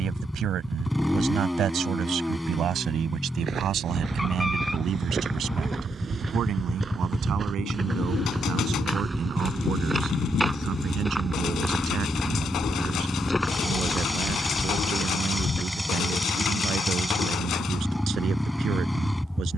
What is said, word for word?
of the Puritan was not that sort of scrupulosity which the apostle had commanded believers to respect. Accordingly, while the Toleration Bill found support in all quarters, the Comprehension Bill was attacked in all quarters, and was at last boldly and languidly defended even by those who had introduced the city of the Puritan was